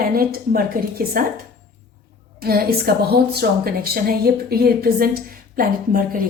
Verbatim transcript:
Planet mercury के साथ इसका बहुत स्ट्रॉन्ग कनेक्शन है। ये ये रिप्रेजेंट प्लैनेट मरकरी